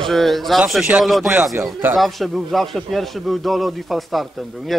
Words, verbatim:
Że zawsze, zawsze się jakiś pojawiał. Tak. Zawsze był, zawsze pierwszy był dolot i falstartem był. Nie